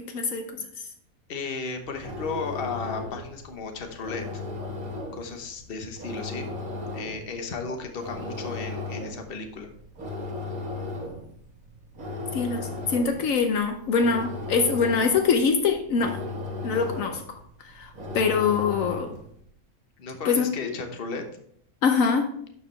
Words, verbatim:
clase de cosas? Eh, por ejemplo, a páginas como Chatroulette, cosas de ese estilo, ¿sí? Eh, es algo que toca mucho en, en esa película. Cielos, siento que no. Bueno, eso, bueno, eso que dijiste, no, no lo conozco. Pero, ¿No pues, conoces que Chatroulette? ajá.